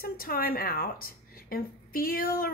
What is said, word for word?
some time out and feel